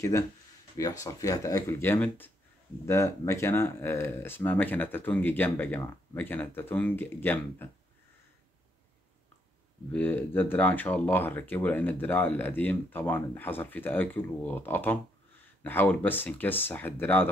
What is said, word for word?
كده بيحصل فيها تآكل جامد. ده مكنة اسمها مكنة تاتونج جنب يا جماعة، مكنة تاتونج جنب. ده الدراع ان شاء الله هنركبه، لان الدراع القديم طبعا حصل فيه تآكل واتقطم. نحاول بس نكسح الدراع ده